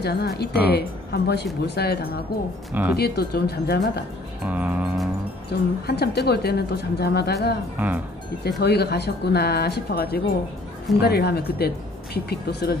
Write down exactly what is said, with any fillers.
잖아. 이때 어. 한 번씩 몰살 당하고 어. 그 뒤에 또 좀 잠잠하다. 어. 좀 한참 뜨거울 때는 또 잠잠하다가 어. 이제 더위가 가셨구나 싶어가지고 분갈이를 어. 하면 그때 픽픽 또 쓰러지고.